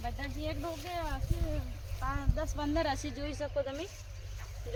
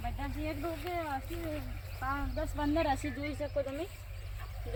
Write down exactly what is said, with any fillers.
બધાથી એક ડોકે હશે દસ પંદર હશે, જોઈ શકો તમે.